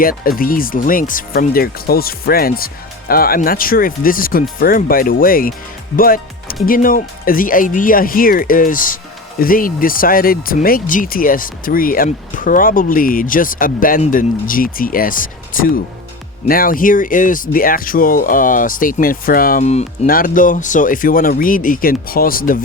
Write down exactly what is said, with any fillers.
get these links from their close friends. Uh, I'm not sure if this is confirmed, by the way, but you know, the idea here is they decided to make G T S three and probably just abandon G T S two. Now here is the actual uh, statement from Nardo. So if you want to read, you can pause the